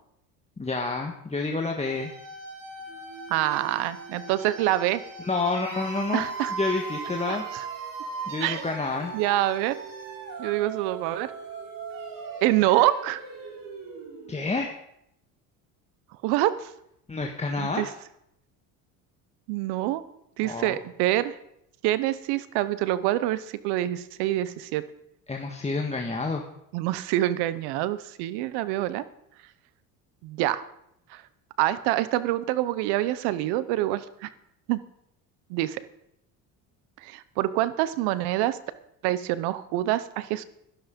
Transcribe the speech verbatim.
Ya, yo digo la B. Ah, entonces la B. No, no, no, no, no. Ya dijiste la A. Yo digo Canaán. Ya, a ver. Yo digo Sodoma, a ver. ¿Enoch? ¿Qué? ¿What? ¿No es Canaán? Dice- no, dice Oh, ver Génesis capítulo cuatro versículo dieciséis y diecisiete. hemos sido engañados. Hemos sido engañados, sí, la veo, ¿verdad? Ya. Ah, esta, esta pregunta como que ya había salido, pero igual. Dice, ¿por cuántas monedas traicionó Judas a Jesús?